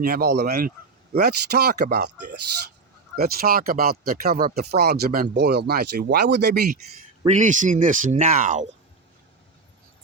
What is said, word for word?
You have all the way. Let's talk about this. Let's talk about the cover up. The frogs have been boiled nicely. Why would they be releasing this now?